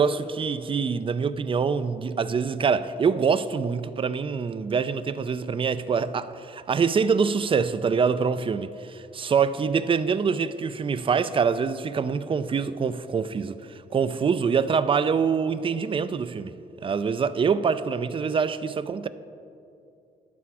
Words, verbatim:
negócio que, que, na minha opinião, de, às vezes, cara, eu gosto muito. Pra mim, Viagem no Tempo, às vezes, pra mim é tipo a, a, a receita do sucesso, tá ligado? Pra um filme. Só que dependendo do jeito que o filme faz, cara, às vezes fica muito confuso, conf, confuso, confuso e atrapalha o entendimento do filme. Às vezes, eu particularmente, às vezes acho que isso acontece.